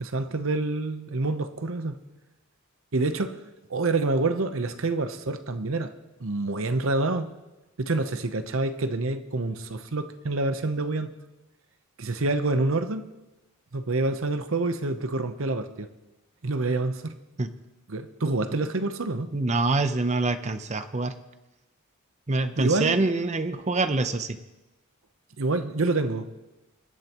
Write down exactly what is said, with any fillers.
Eso antes del el mundo oscuro, eso. Y de hecho, oh, ahora que me acuerdo, el Skyward Sword también era muy enredado. De hecho, no sé si cachabais que tenía como un softlock en la versión de Wii antes. Que si hacía algo en un orden, no podía avanzar en el juego y se te corrompía la partida. Y no podía avanzar. ¿Tú jugaste el Skyward Sword o no? No, ese no lo alcancé a jugar. Me pensé en, en jugarlo, eso sí. Igual, yo lo tengo.